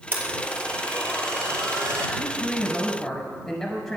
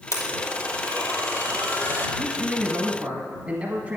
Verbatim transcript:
Here's the other part. They never